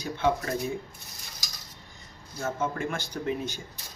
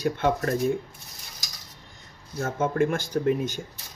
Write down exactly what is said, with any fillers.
છે ફાફડા જેવી. આ પાપડી મસ્ત બની છે.